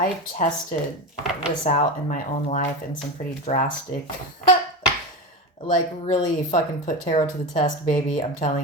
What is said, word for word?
I tested this out in my own life in some pretty drastic, like really fucking put tarot to the test, baby. I'm telling you.